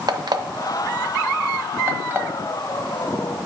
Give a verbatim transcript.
(no speech)